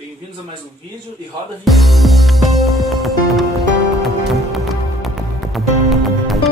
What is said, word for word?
Bem-vindos a mais um vídeo e roda a vinheta.